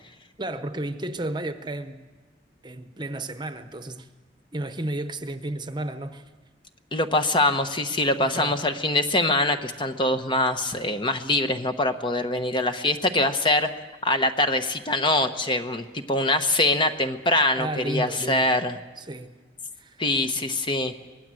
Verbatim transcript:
Claro, porque veintiocho de mayo cae en, en plena semana, entonces imagino yo que sería en fin de semana, ¿no? Lo pasamos, sí, sí, lo pasamos al Claro, fin de semana, que están todos más, eh, más libres, ¿no? Para poder venir a la fiesta, que va a ser a la tardecita noche, un- tipo una cena temprano, ah, quería lindo, lindo. hacer. Sí. Sí, sí, sí.